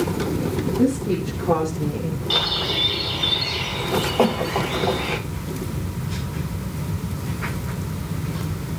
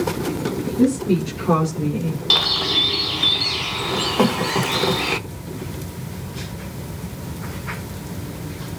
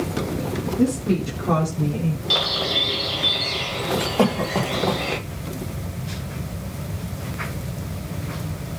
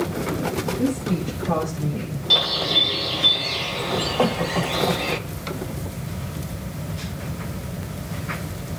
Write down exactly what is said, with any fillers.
This speech caused me